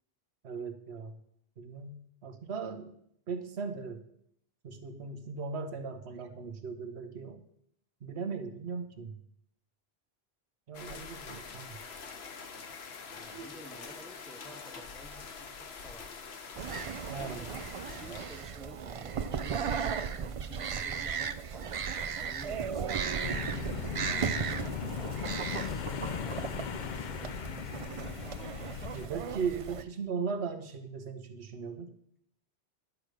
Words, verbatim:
Evet ya. Bilmiyorum. Aslında belki sen de suçlu konuştuğunda onlar senin arkandan konuşuyordur. Belki o- bilemeyiz. Bilmiyorum ki. Ya olabilir mi? Tamam. Ya bilmiyorum, anlamadım ki o zaman sabahtan çok salak. Yani, Bir arkadaşımın arkadaşımın yanına katıldım. Samimi arkadaşım. belki, belki şimdi onlar da aynı şekilde senin için düşünüyordur.